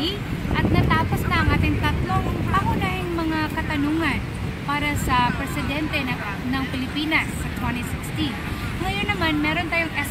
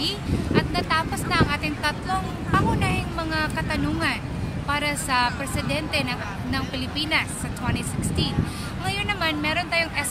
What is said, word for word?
At natapos na ang ating tatlong pangunahing mga katanungan para sa presidente ng, ng Pilipinas sa twenty sixteen. Ngayon naman, meron tayong